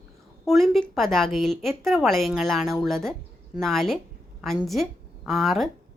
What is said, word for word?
Olympic പതാകയിൽ എത്ര വളയങ്ങളാണ് ഉള്ളത്? നാല്, അഞ്ച്, ആറ്,